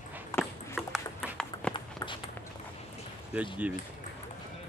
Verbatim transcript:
п'ять дев'ять.